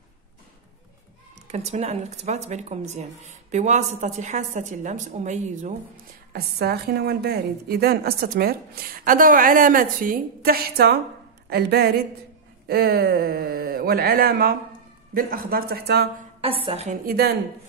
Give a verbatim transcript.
كنتمنى ان الكتابه تبان لكم مزيان. بواسطه حاسه اللمس اميز الساخن والبارد. اذا استثمر، اضع علامات في تحت البارد والعلامه بالاخضر تحت الساخن. اذا